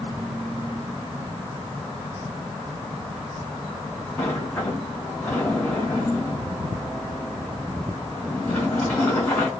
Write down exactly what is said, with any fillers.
(no speech)